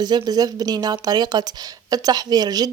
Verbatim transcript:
بزاف بزاف بنينة. طريقة التحضير جدا